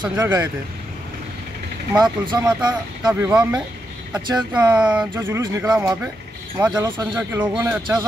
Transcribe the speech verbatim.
संजर गए थे माँ तुलसा माता का विवाह में। अच्छे जो जुलूस निकला वहाँ पे, वहाँ जलोत्सव संजर के लोगों ने अच्छा सा